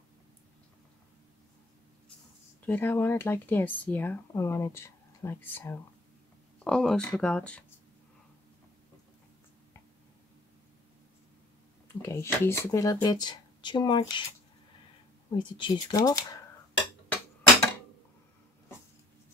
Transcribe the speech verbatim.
Did I want it like this? Yeah, I want it like so. Almost forgot. Okay, she's a little bit too much with the cheesecloth.